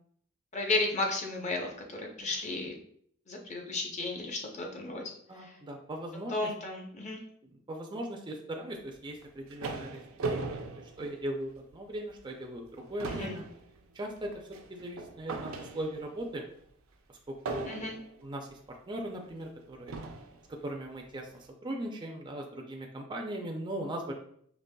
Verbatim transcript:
проверить максимум имейлов, которые пришли за предыдущий день или что-то в этом роде. Да, да, по Потом возможности там мгм. по возможности я стараюсь, то есть есть определенная разделение, то есть что я делаю в одно время, что я делаю в другое Мгм. время. Часто это всё-таки зависит, наверно, от условий работы, Мгм. поскольку у нас есть партнеры, например, которые с которыми мы тесно сотрудничаем, да, с другими компаниями, но у нас боль